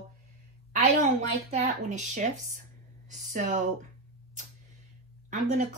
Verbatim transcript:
I don't like that when it shifts. So I'm going to